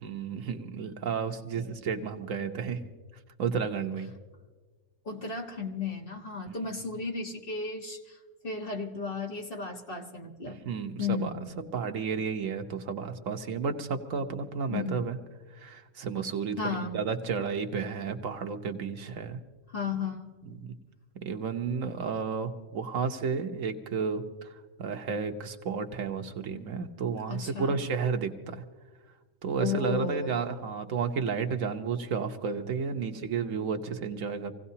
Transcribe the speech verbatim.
हम्म, आ, उस जिस स्टेट में आप गए थे, उत्तराखंड में ही। उत्तराखंड में है ना? हाँ, तो हम्म। मसूरी, ऋषिकेश, फिर हरिद्वार, ये सब आसपास है मतलब। हम्म, सब आ- हम्म। सब पहाड़ी एरिया ही है, तो सब आसपास ही है, बट सबका अपना अपना महत्व है। हम्म। जैसे मसूरी थोड़ी हाँ ज़्यादा चढ़ाई पे है, पहाड़ों के बीच है। हाँ हाँ। इवन वहाँ से एक अ, है, एक स्पॉट है मसूरी में, तो वहाँ से अच्छा। पूरा शहर दिखता है। तो ऐसा लग रहा था कि ओ। जा हाँ, तो वहाँ की लाइट जानबूझ के ऑफ कर देते कि यार नीचे के व्यू अच्छे से एंजॉय कर